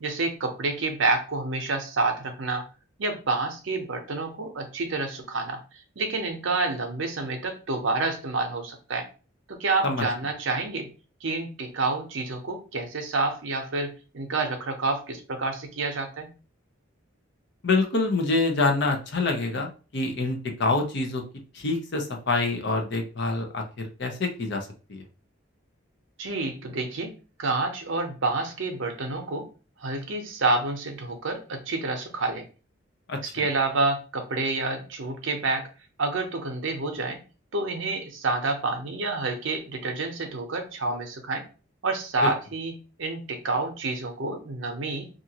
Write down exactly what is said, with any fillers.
जैसे कपड़े के बैग को हमेशा साथ रखना या बांस के बर्तनों को अच्छी तरह सुखाना, लेकिन इनका लंबे समय तक दोबारा इस्तेमाल हो सकता है। तो क्या आप समझ जानना गया। चाहेंगे कि इन टिकाऊ चीजों को कैसे साफ या फिर इनका रखरखाव किस प्रकार से किया जाता है? बिल्कुल, मुझे जानना अच्छा लगेगा कि इन टिकाऊ चीज़ों की ठीक से सफाई और देखभाल आखिर कैसे की जा सकती है? जी तो देखिए, कांच और बांस के बर्तनों को हल्की साबुन से धोकर अच्छी तरह सुखा लें। इसके अच्छा, अलावा कपड़े या जूट के बैग अगर तो गंदे हो जाएं, तो इन्हें सादा पानी या हल्के डिटर्जेंट से धोकर छांव में सुखाएं। और साथ बिल्कुल। ही इन टिकाऊ चीज़ों को नमी